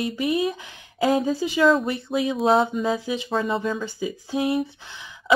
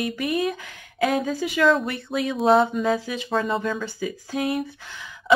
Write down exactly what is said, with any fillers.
B, and this is your weekly love message for November sixteenth.